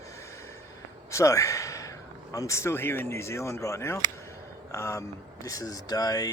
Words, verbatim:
So, I'm still here in New Zealand right now. Um, this is day